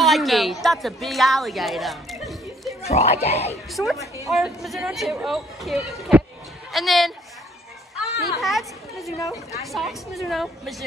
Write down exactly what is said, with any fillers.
Crikey, that's a big alligator. Crikey. Shorts are Mizuno too. Oh, cute. Okay. And then knee pads, Mizuno. Socks, Mizuno. Mizuno.